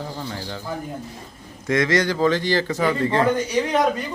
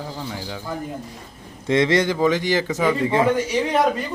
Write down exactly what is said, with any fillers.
ਹਵਾਨਾ ਇਹਦਾ ਹਾਂਜੀ ਹਾਂਜੀ ਤੇ ਇਹ ਵੀ ਅਜੇ ਬੋਲੇ ਜੀ ਇੱਕ ਹਿਸਾਬ ਦੀ ਇਹ ਵੀ ਹਰ ਵੀਹ